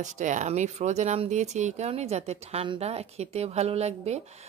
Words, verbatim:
আমি ফ্রোজেন আম দিয়েছি এই কারণে যাতে ঠান্ডা খেতে ভালো লাগবে